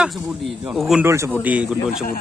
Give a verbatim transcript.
Sebudi. Oh, Gundul Sebudi, Gundul Sebudi.